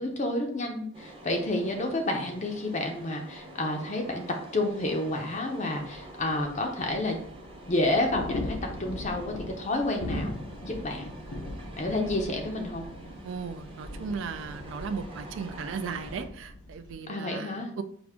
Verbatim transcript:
Cứ trôi rất nhanh. Vậy thì, à, đối với bạn đi, khi bạn mà, à, thấy bạn tập trung hiệu quả và, à, có thể là dễ vào những trạng thái tập trung sâu á, thì cái thói quen nào giúp bạn? Bạn có thể chia sẻ với mình hông? Ồ, nói chung là nó là một quá trình khá là dài đấy. Tại vì À, vậy là hả? ừ.